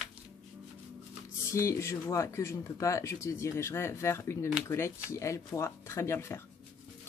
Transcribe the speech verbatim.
Si je vois que je ne peux pas, je te dirigerai vers une de mes collègues qui, elle, pourra très bien le faire.